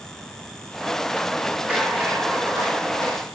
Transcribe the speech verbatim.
(no speech)